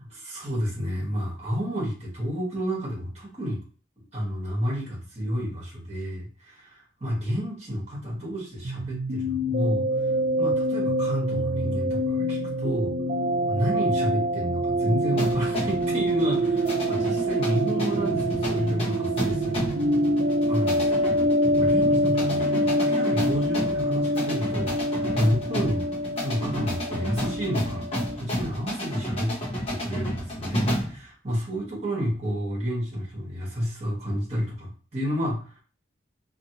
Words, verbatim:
そうですね。まあ、青森って東北の中でも特にあの訛りが強い場所で、まあ、現地の方同士で喋ってるのを、まあ、例えば関東の人間とかが聞くと、まあ何喋ってるのか全然わからないっていうのは、まあ、実際日本語なんですけど、そういうのが発生する。あの、まあ、現地の方が明らかに標準語で話しかけると、まあ、向こうの方も優しいのか、こちらに合わせて喋ってくれるんですよね。まあ、そういうところにこう現地の人の優しさを感じたりとかっていうのは、